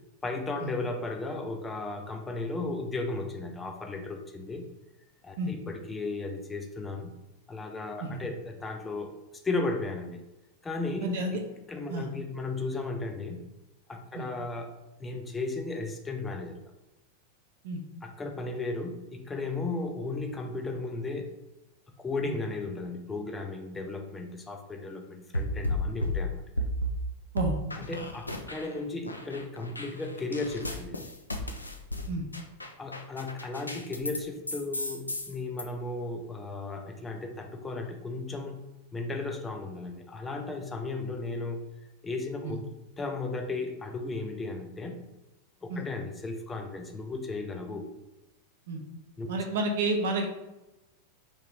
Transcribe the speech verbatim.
Python హ్మ్. డెవలపర్‌గా ఒక కంపెనీలో ఉద్యోగం వచ్చిందండి. ఆఫర్ లెటర్ వచ్చింది. అయితే హ్మ్. ఇప్పటికి అది చేస్తున్నాను. అలాగా హ్మ్. అంటే దాంట్లో స్థిరపడిపోయానండి. కానీ అదే. అదే. ఇక్కడ ఆ! మనకి మనం చూసామంటే అండి, అక్కడ హ్మ్. నేను చేసింది అసిస్టెంట్ మేనేజర్‌గా. హ్మ్. అక్కడ పని వేరు. ఇక్కడేమో ఓన్లీ కంప్యూటర్ ముందే కోడింగ్ అనేది ఉంటదండి. Programming, development, software development, front end అవన్నీ ఉంటాయన్నమాట ఇక్కడ. ఓహో! అంటే అక్కడి నుంచి ఇక్కడికి కంప్లీట్‌గా కెరియర్ షిఫ్ట్ అండి ఇది. హ్మ్. ఆహ్, అలా అలాంటి కెరియర్ షిఫ్ట్‌ని మనము ఆహ్, ఎట్లా అంటే తట్టుకోవాలంటే కొంచెం మెంటల్‌గా స్ట్రాంగ్ ఉండాలండి. అలాంటి సమయంలో నేను ఏసిన హ్మ్. మొట్టమొదటి అడుగు ఏమిటి అనంటే, హ్మ్. ఒక్కటే అండి సెల్ఫ్ కాన్ఫిడెన్స్. నువ్వు చేయగలవు. హ్మ్. నువ్వు చే మనకి మనకి మనకి